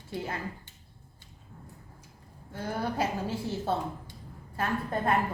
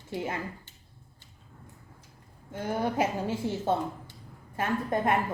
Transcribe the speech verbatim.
สี่อันเออแพ็คมันมีสี่กล่องสามสิบแปดพัน